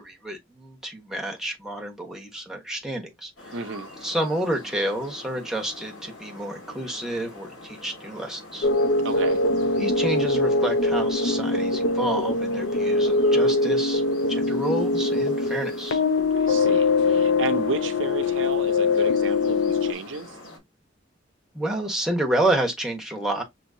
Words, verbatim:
rewritten to match modern beliefs and understandings. Hmm. Some older tales are adjusted to be more inclusive or to teach new lessons. Okay. These changes reflect how societies evolve in their views of justice, gender roles, and fairness. I see. And which fairy tale is a good example of these changes? Well, Cinderella has changed a lot.